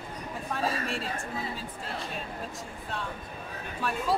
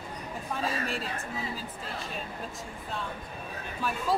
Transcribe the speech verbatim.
I finally made it to Monument Station, which is um, my